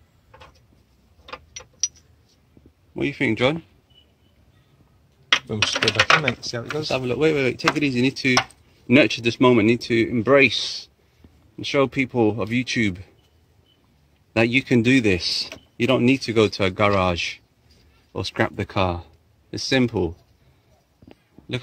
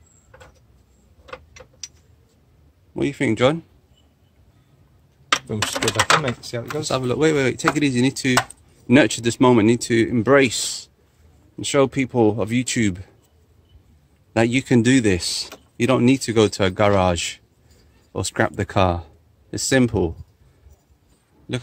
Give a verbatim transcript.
What do you think, John? We'll just go back in, mate, see how it goes. Let's have a look. Wait, wait, wait. Take it easy. You need to nurture this moment. You need to embrace and show people of YouTube that you can do this. You don't need to go to a garage or scrap the car. It's simple.